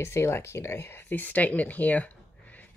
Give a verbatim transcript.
You see, like, you know, this statement here